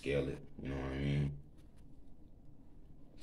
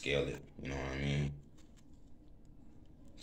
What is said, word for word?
scale it, you know what I mean?